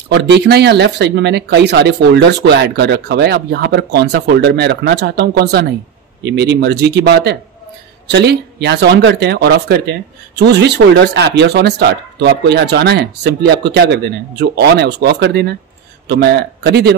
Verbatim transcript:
और देखना यहाँ लेफ्ट साइड में मैंने कई सारे फोल्डर्स को ऐड कर रखा हुआ है। अब यहाँ पर कौन सा फोल्डर मैं रखना चाहता हूँ, कौन सा नहीं, ये मेरी मर्जी की बात है। चलिए यहाँ से ऑन करते हैं और ऑफ करते हैं। Choose which folders appears on start. तो आपको यहाँ जाना है, सिंपली आपको क्या कर देना है, जो ऑन है उसको ऑफ कर देना है। तो मैं कर ही दे रहा हूँ।